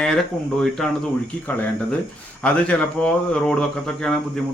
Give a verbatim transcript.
നേരെ കൊണ്ടുപോയിട്ടാണ് ഇത് ഒഴുക്കി കളയേണ്ടത്. അത് ചിലപ്പോൾ റോഡ് വക്കത്തൊക്കെയാണ് ബുദ്ധിമുട്ട്